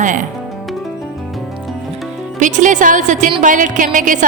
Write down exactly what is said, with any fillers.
है। पिछले साल सचिन पायलट खेमे के साथ